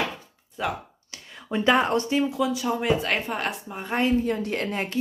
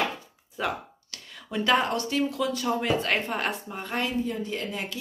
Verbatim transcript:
So, und da aus dem Grund schauen wir jetzt einfach erstmal rein hier in die Energie.